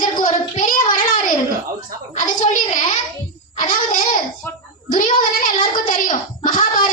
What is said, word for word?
இதற்கு ஒரு பெரிய வரலாறு இருக்கு, அதை சொல்லிடுறேன். அதாவது துரியோதனன் எல்லாருக்கும் தெரியும். மகாபாரத